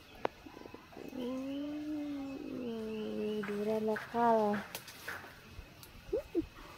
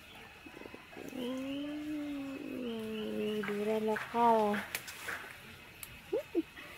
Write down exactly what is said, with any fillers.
Dura lokal.